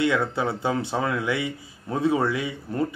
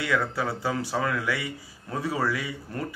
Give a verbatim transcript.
இரத்த அழுத்தம் சமநிலை, முதுகு வலி, மூட்டு